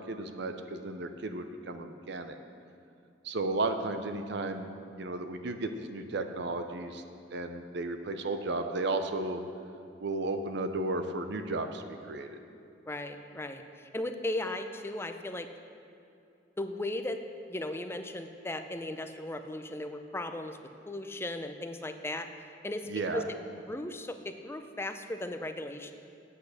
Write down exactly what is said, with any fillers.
kid as much because then their kid would become a mechanic. So a lot of times, anytime, you know, that we do get these new technologies and they replace old jobs, they also will open a door for new jobs to be created. Right, right. And with A I too, I feel like the way that, you know, you mentioned that in the Industrial Revolution, there were problems with pollution and things like that. And it's because Yeah. it grew so it grew faster than the regulation.